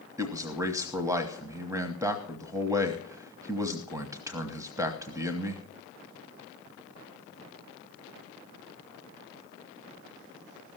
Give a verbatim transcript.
It was a race for life, and he ran backward the whole way. He wasn't going to turn his back to the enemy.